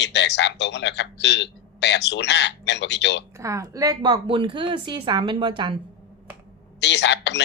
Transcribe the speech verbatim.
แตกสามตัวมันแล้วครับคือแปดศูนย์ห้าแม่นบ่พี่โจค่ะเลขบอกบุญคือสี่สามเป็นบ่จันสี่สามกับ